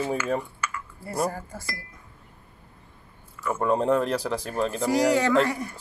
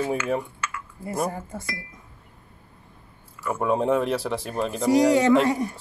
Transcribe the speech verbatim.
Muy bien. Exacto, ¿no? Sí. O por lo menos debería ser así, porque aquí también sí, hay, hay